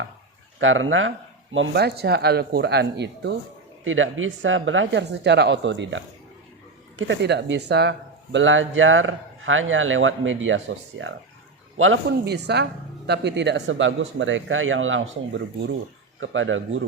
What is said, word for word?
Karena membaca Al-Quran itu tidak bisa belajar secara otodidak. Kita tidak bisa belajar hanya lewat media sosial. Walaupun bisa, tapi tidak sebagus mereka yang langsung berguru kepada guru